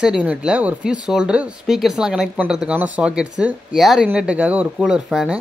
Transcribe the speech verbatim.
mixer யூனிட்டில் ஒரு fuse holder, ஸ்பீக்கர்ஸ்லாம் connect பண்ணுறதுக்கான சாக்கெட்ஸு, ஏர் இன்லெட்டுக்காக ஒரு கூலர் ஃபேனு,